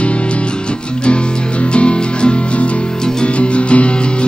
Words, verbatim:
(no speech)